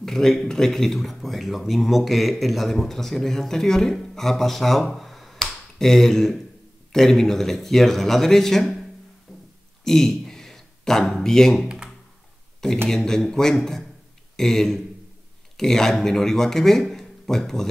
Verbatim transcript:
re, reescritura. Pues lo mismo que en las demostraciones anteriores, ha pasado el término de la izquierda a la derecha y también teniendo en cuenta el que A es menor o igual que B, pues podemos